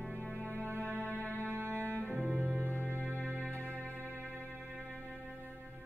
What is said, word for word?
(no speech)